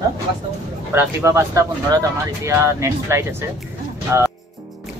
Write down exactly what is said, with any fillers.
ৰাতিপুৱা পাঁচটা পোন্ধৰত আমাৰ এতিয়া নেক্সট ফ্লাইট আছে।